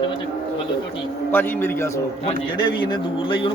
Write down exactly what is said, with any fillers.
ਭਾਜੀ ਮੇਰੀ ਗੱਲ ਸੁਣੋ, ਹੁਣ ਜਿਹੜੇ ਵੀ ਇਹਨੇ ਦੂਰ ਲਈ